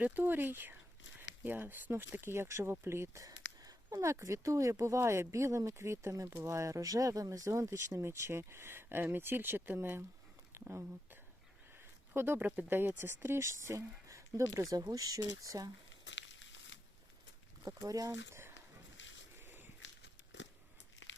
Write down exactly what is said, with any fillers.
територій. Я, знов ж таки, як живопліт. Вона квітує, буває білими квітами, буває рожевими, зонтичними чи мітільчатими. От. Добре піддається стрижці, добре загущується. Так варіант.